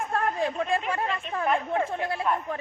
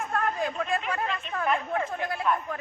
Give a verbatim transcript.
হবে, ভোটের পরে রাস্তা হবে, ভোট চলে গেলে কেউ করে